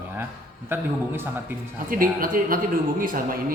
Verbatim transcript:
ya. Ntar dihubungi sama tim saya. Nanti di, nanti nanti dihubungi sama ini